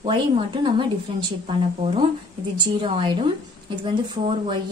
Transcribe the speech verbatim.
y மட்டும் நம்ம differentiate பண்ண போறோம். இது zero ஆயிடும். இது வந்து four y